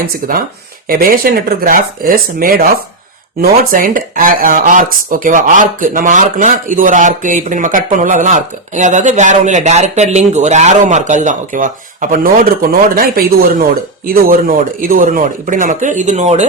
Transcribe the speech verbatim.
தான் a Bayesian network graph is made of nodes and uh, arcs. ஓகேவா, arc நம்ம ஆர்க்னா இது ஒரு ஆர்க், இப்படி நம்ம கட் பண்ணுவோம்ல அதெல்லாம் ஆர்க். அதாவது வேற ஒண்ணு இல்ல, டைரக்டட் லிங்க், ஒரு ஆரோ மார்க் அதுதான். ஓகேவா, அப்ப நோடு இருக்கும். நோடுனா இப்ப இது ஒரு நோடு, இது ஒரு நோடு, இது ஒரு நோடு, இப்படி நமக்கு இது நோடு,